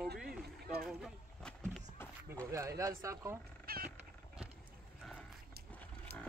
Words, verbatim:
Kobe, Kobe. Digo, ya, era el saco.